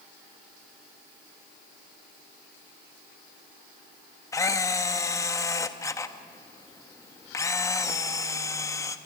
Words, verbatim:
(no speech)